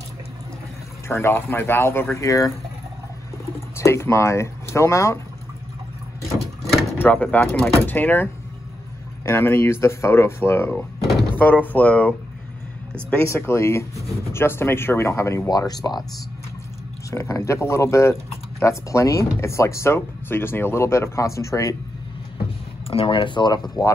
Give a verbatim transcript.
Turned off my valve over here. Take my film out, drop it back in my container, and I'm gonna use the PhotoFlow. The PhotoFlow is basically just to make sure we don't have any water spots. Just gonna kind of dip a little bit. That's plenty. It's like soap, so you just need a little bit of concentrate, and then we're gonna fill it up with water.